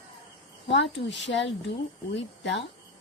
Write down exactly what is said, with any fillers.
what we shall do with the